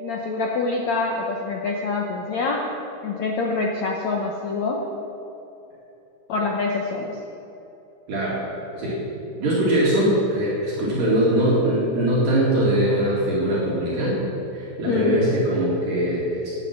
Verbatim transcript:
Una figura pública, o puede ser una empresa o quien sea, enfrenta un rechazo masivo por las redes sociales. Yo escuché eso, eh, escuché, pero no, no, no tanto de una figura pública. La Ujú. primera vez que como que